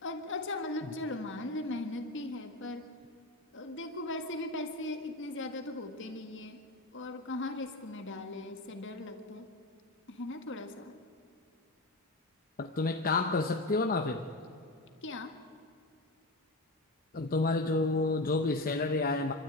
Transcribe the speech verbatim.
अच्छा मतलब चलो मान ले मेहनत भी है, पर देखो वैसे भी पैसे इतने ज़्यादा तो होते नहीं है, और कहाँ रिस्क में डाले, इससे डर लगता है है ना थोड़ा सा। अब तुम एक काम कर सकते हो ना फिर। क्या? तुम्हारी जो जो भी सैलरी आए